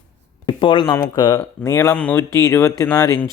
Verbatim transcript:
ഇപ്പോൾ നമുക്ക് നീളം നൂറ്റി ഇരുപത്തിനാല് ഇഞ്ച്